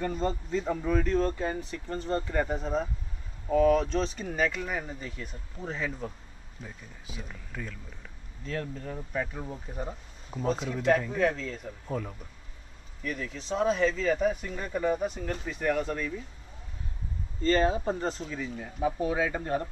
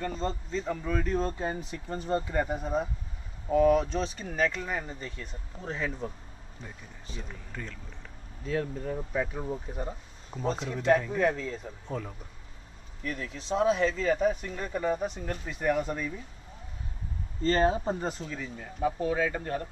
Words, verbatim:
Work with embroidery work and sequence work रहता है सारा। और जो इसकी नेकलाइन है देखिए सर, पूरा हैंड वर्क देखिए sir, real mirror real mirror pattern work है सारा, घुमाकर भी दिखाएंगे। हैवी है सर ऑल ओवर, ये देखिए सारा हैवी रहता है, सिंगल कलर रहता है, सिंगल पीस रहेगा सर। ये भी ये आएगा पंद्रह सौ की रेंज में। मैं आपको और आइटम दिखा रहा हूँ।